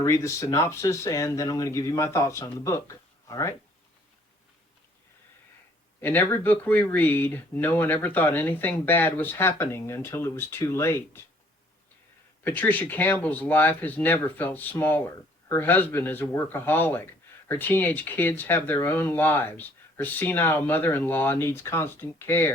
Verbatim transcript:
read the synopsis, and then I'm going to give you my thoughts on the book. All right? In every book we read, no one ever thought anything bad was happening until it was too late. Patricia Campbell's life has never felt smaller. Her husband is a workaholic. Her teenage kids have their own lives. Her senile mother-in-law needs constant care.